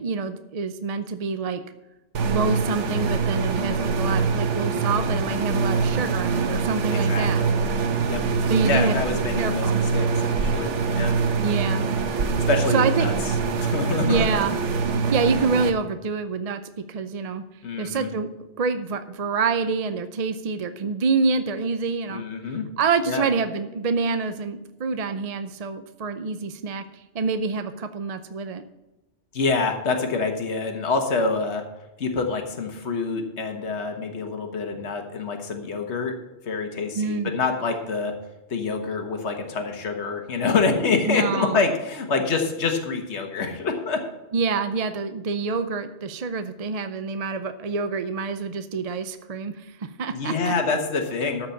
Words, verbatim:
you know, is meant to be like low something, but then it has like a lot of like low salt, and it might have a lot of sugar in it or something like that. Yep. So you yeah, I was making those mistakes. Yeah. Yeah. Especially so with I think, nuts. yeah. Yeah, you can really overdo it with nuts because, you know, mm-hmm. there's such a great variety and they're tasty, they're convenient, they're easy, you know. Mm-hmm. I like to yeah. try to have ba- bananas and fruit on hand so for an easy snack and maybe have a couple nuts with it. Yeah, that's a good idea. And also, uh, if you put like some fruit and uh, maybe a little bit of nut and like some yogurt, very tasty, mm. but not like the the yogurt with like a ton of sugar, you know what I mean? No. like like just just Greek yogurt. Yeah, yeah, the, the yogurt, the sugar that they have in the amount of a, a yogurt, you might as well just eat ice cream. Yeah, that's the thing.